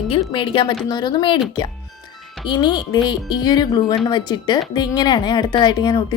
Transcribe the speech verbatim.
എങ്കിൽ മേടിക്കാൻ പറ്റുന്നവരൊന്ന് മേടിക്കാം. ഇനി ദേ ഈ ഒരു ഗ്ലൂ ഗണ്ണ് വെച്ചിട്ട് ഇത് ഇങ്ങനെയാണ് അടുത്തതായിട്ട് ഞാൻ ഒട്ടി